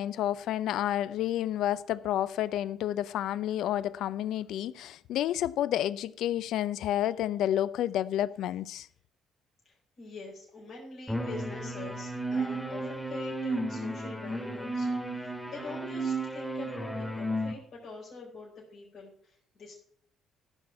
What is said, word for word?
often uh, reinvest the profit into the family or the community. They support the educations, health, and the local developments. Yes, women lead businesses and often create uh, social value also. They don't just think about the profit but also about the people. This